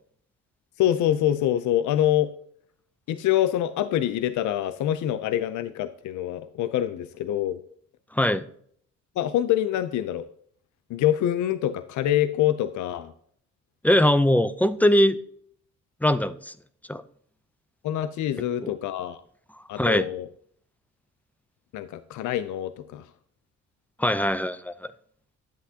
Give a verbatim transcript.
そうそうそうそうそう。あの、一応そのアプリ入れたら、その日のあれが何かっていうのはわかるんですけど、はい。まあ、本当になんて言うんだろう。魚粉とかカレー粉とか、え、あ、もう本当にランダムですね。じゃあ、粉チーズと結構。か、あはい。と、なんか辛いのとか、はいはいはいはいはい。